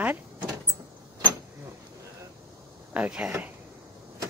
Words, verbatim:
Okay.